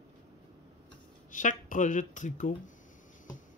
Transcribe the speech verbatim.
Chaque projet de tricot